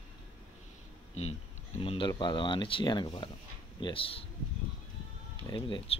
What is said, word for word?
ముందల పాదం ఆనిచ్చి వెనక పాదం. ఎస్. లేపి తెచ్చు.